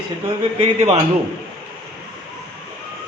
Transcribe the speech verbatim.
સેટો કઈ રીતે બાંધવું?